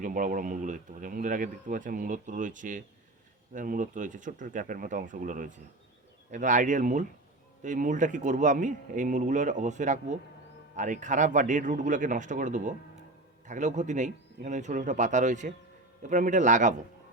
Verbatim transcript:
বড় বড় মূলগুলো দেখতে পাচ্ছেন। মূলের আগে দেখতে পাচ্ছেন মূলত্ব রয়েছে, মূলত্ব রয়েছে, ছোট্ট ক্যাপের মতো অংশগুলো রয়েছে, একদম আইডিয়াল মূল। তো এই মূলটা কী করবো, আমি এই মূলগুলো অবশ্যই রাখবো, আর এই খারাপ বা ডেড রুটগুলোকে নষ্ট করে দেবো, থাকলেও ক্ষতি নেই। এখানে ছোটো ছোটো পাতা রয়েছে, এরপর আমি এটা লাগাবো।